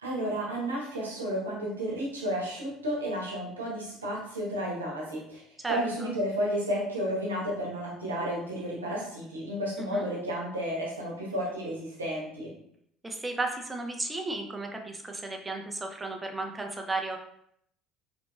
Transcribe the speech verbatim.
Allora, annaffia solo quando il terriccio è asciutto e lascia un po' di spazio tra i vasi. Togli Certo. subito le foglie secche o rovinate per non attirare ulteriori parassiti. In questo modo Mhm. le piante restano più forti e resistenti. E se i vasi sono vicini, come capisco se le piante soffrono per mancanza d'aria?